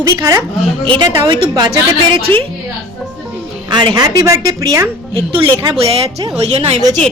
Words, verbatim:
খুবই খারাপ, এটা তাও একটু বাঁচাতে পেরেছি। আর হ্যাপি বার্থডে প্রিয়াম, একটু লেখা বোঝা যাচ্ছে, ওই জন্য আমি বলছি